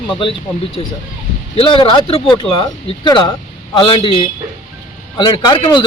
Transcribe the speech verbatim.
మొదలుచి పంపించేశారు. ఇలాగ రాత్రిపూట్ల ఇక్కడ అలాంటి అలాంటి కార్యక్రమాలు